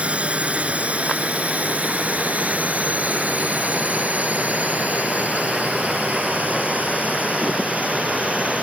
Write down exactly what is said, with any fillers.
(no speech)